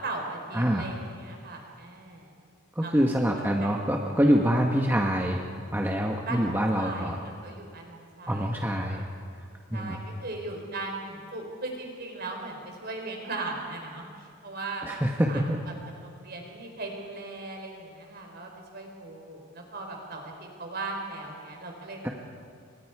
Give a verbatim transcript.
เก่าเป็นนิดอะไรอย่างเงี้ยค่ะก็คือสลับกันเนาะก็ก็อยู่บ้านพี่ชายมาแล้วก็อยู่บ้านเราก่อนก็อยู่บ้านน้องชายอ๋อน้องชายอืใช่มก็คืออยู่จันทร์ถึงศุกร์คือจริงๆแล้วเหมือนไปช่วยเลี้ยงหลานอะเนาะเพราะว่าหลานแบบเหมือนโรงเรียนไม่มีใครดูแลอะไรอย่างเงี้ยค่ะก็ไปช่วยครูแล้วพอแบบเสาร์อาทิตย์เขาว่างแล้วเงี้ยเราก็เลยแบบ